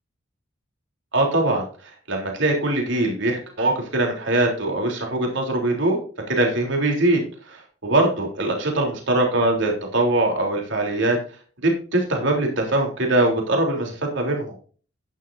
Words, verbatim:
آه طبعًا، لمّا تلاقي كل جيل بيحكي مواقف كده من حياته أو يشرح وجهة نظره بهدوء، فكده الفهم بيزيد، وبرضه الأنشطة المشتركة زي التطوع أو الفعاليات دي بتفتح باب للتفاهم كده وبتقرّب المسافات ما بينهم.